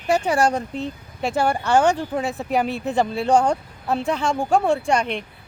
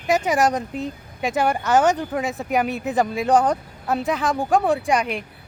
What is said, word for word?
अत्याचारावरती त्याच्यावर आवाज उठवण्यासाठी आम्ही इथे जमलेलो आहोत. आमचा हा मूक मोर्चा आहे